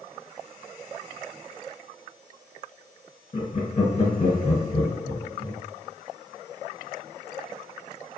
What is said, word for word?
(no speech)